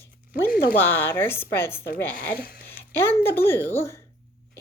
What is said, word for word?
When the water spreads the red and the blue,